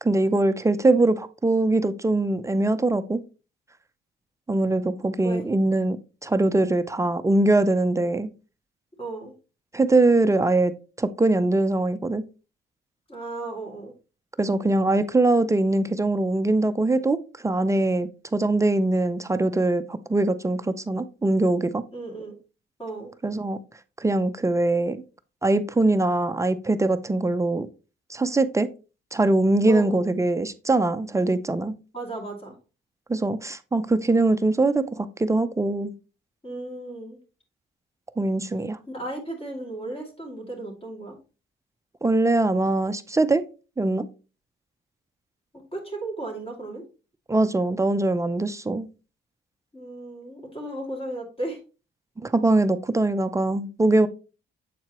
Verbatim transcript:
근데 이걸 겔탭으로 바꾸기도 좀 애매하더라고. 아무래도 거기 왜? 있는 자료들을 다 옮겨야 되는데 어. 패드를 아예 접근이 안 되는 상황이거든. 아 어어. 그래서 그냥 아이클라우드에 있는 계정으로 옮긴다고 해도 그 안에 저장돼 있는 자료들 바꾸기가 좀 그렇잖아, 옮겨오기가. 음음. 어. 그래서 그냥 그 왜 아이폰이나 아이패드 같은 걸로 샀을 때 자료 옮기는 거 어. 되게 쉽잖아. 잘 돼 있잖아. 맞아, 맞아. 그래서 아 그 기능을 좀 써야 될 것 같기도 하고 음. 고민 중이야. 근데 아이패드는 원래 쓰던 모델은 어떤 거야? 원래 아마 십 세대였나? 어 꽤 최근 거 아닌가 그러면? 맞아. 나온 지 얼마 안 됐어. 음. 어쩌다가 고장이 났대. 가방에 넣고 다니다가 무게